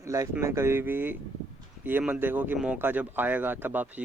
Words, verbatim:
life में कभी भी ये मत देखो कि मौका जब आएगा तब आप